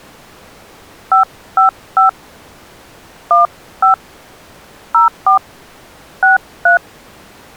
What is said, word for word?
(no speech)